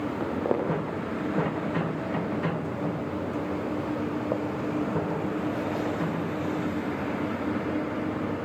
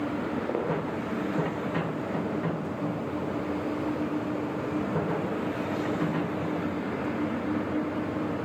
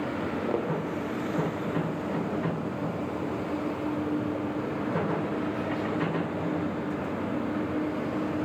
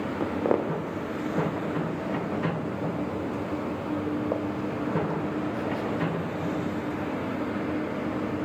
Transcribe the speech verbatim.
(no speech)